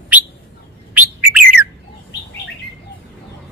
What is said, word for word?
(no speech)